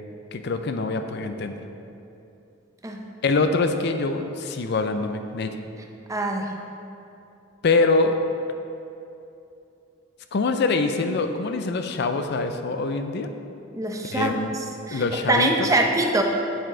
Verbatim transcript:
que creo que no voy a poder entender. Ah. El otro es que yo sigo hablándome con ella. Ah. Pero, ¿cómo se le dicen, lo, ¿cómo le dicen los chavos a eso hoy en día? Los chavos. Eh, los Están en charquito.